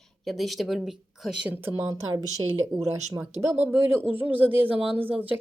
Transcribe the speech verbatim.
Ya da, işte, böyle, bir kaşıntı, mantar bir şeyle uğraşmak gibi ama böyle uzun uzadıya zamanınızı alacak